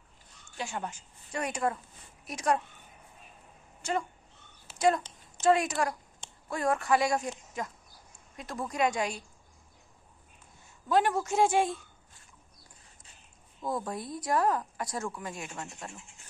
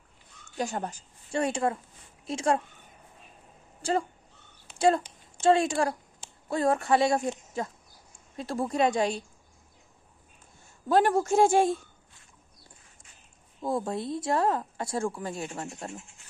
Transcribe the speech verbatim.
क्या शाबाश, चलो ईट करो, ईट करो, चलो चलो चलो ईट करो, कोई और खा लेगा फिर क्या, फिर तो भूखी रह जाएगी, बोने भूखी रह जाएगी। ओ भाई जा, अच्छा रुक मैं गेट बंद कर लूँ।